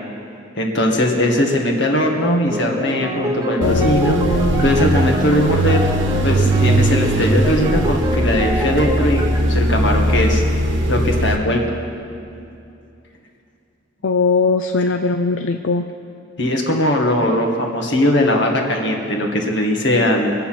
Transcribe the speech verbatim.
Entonces ese se mete al horno y se hornea junto con el tocino. Entonces al momento de morder, pues tienes el estrella de tocino con Filadelfia adentro y pues, el camarón que es lo que está envuelto. Oh, suena pero muy rico. Y es como lo, lo famosillo de la barra caliente, lo que se le dice al,